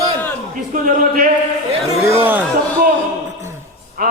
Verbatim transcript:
किसको जरूरत है? सबको।